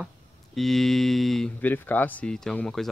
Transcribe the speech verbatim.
e verificar se tem alguma coisa